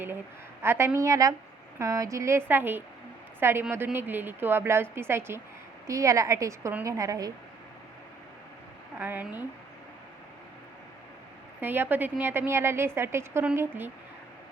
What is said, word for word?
आहेत. आता मी याला जी लेस आहे साडीमधून निघलेली किंवा ब्लाऊज पिसाची ती याला अटॅच करून घेणार आहे. आणि या पद्धतीने आता मी याला लेस अटॅच करून घेतली.